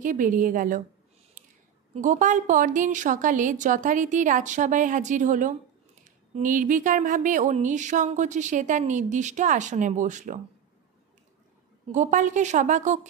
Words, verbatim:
থেকে বেরিয়ে গেল। গোপাল পরদিন সকালে যথারীতি রাজসভায় হাজির হলো। নির্বিকারভাবে ও নিঃসংকোচে সে তার নির্দিষ্ট আসনে বসল। গোপালকে সভাকক্ষে